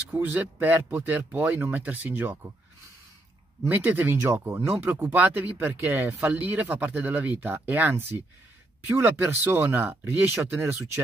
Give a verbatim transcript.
scuse per poter poi non mettersi in gioco. Mettetevi in gioco, non preoccupatevi, perché fallire fa parte della vita, e anzi, più la persona riesce a ottenere successo